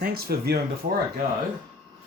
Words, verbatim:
Thanks for viewing. Before I go,